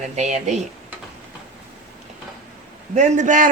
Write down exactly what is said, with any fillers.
Dandy. Then the battery.